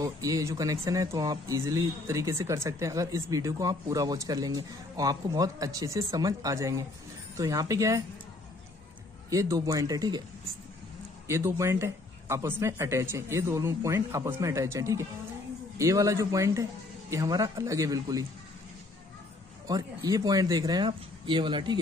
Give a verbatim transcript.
तो ये जो कनेक्शन है तो आप इजीली तरीके से कर सकते हैं अगर इस वीडियो को आप पूरा वॉच कर लेंगे और आपको बहुत अच्छे से समझ आ जाएंगे। तो यहाँ पे क्या है, ये दो पॉइंट है, ठीक है, ये दो पॉइंट है आपस में अटैच है, ये दोनों पॉइंट आपस में अटैच है, ठीक है। ये वाला जो पॉइंट है ये हमारा अलग है बिल्कुल ही, और ये पॉइंट देख रहे हैं आप, ये वाला, ठीक है।